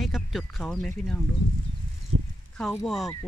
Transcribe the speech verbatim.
ให้กับจุดเขาไหมพี่น้องดูเขาบอก